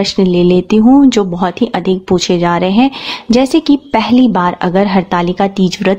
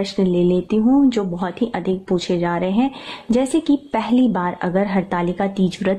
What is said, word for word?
प्रश्न ले लेती हूँ जो बहुत ही अधिक पूछे जा रहे हैं। जैसे कि पहली बार अगर हरतालिका तीज व्रत